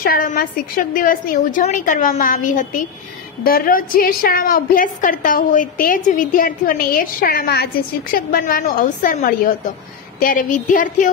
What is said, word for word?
શાળામાં શિક્ષક દિવસની ઉજવણી કરવામાં આવી હતી। દરરોજ જે શાળામાં અભ્યાસ કરતા હોય તે જ વિદ્યાર્થીઓને એ જ શાળામાં આજે શિક્ષક બનવાનો અવસર મળ્યો હતો। ત્યારે વિદ્યાર્થીઓ